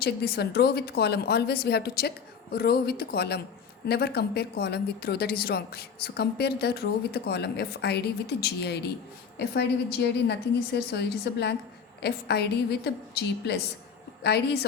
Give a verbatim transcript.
check this one, row with column. Always we have to check row with column. Never compare column with row. That is wrong. So compare the row with the column. F I D with G I D. F I D with G I D, nothing is here, so it is a blank. F I D with G plus. I D is